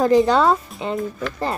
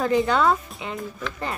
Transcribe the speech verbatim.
cut it off and put that.